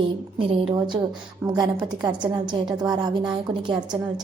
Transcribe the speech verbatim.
మీరు ఈరోజు గణపతికి అర్చనలు చేయటం ద్వారా, వినాయకునికి అర్చనలు